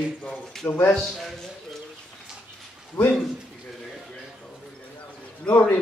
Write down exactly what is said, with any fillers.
the west wind. No rain.